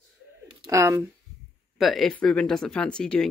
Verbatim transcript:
Um, but if Ruben doesn't fancy doing